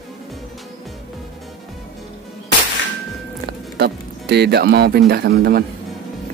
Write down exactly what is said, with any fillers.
Tetap tidak mau pindah teman-teman.